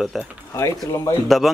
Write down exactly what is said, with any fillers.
होता है। हाइट लंबाई दबंग